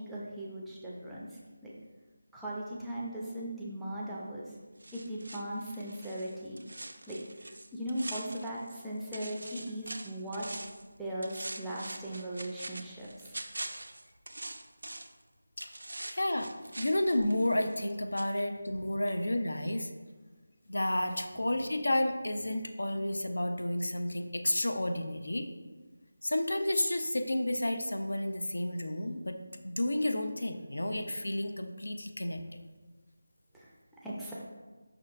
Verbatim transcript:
a huge difference. Like, quality time doesn't demand hours, it demands sincerity. Like, you know, also that sincerity is what builds lasting relationships. Yeah, yeah. You know, the more I think about it, the more I realize that quality time isn't always about doing something extraordinary. Sometimes it's just sitting beside someone in the same room, but doing your own thing, you know, yet feeling completely connected. Exactly.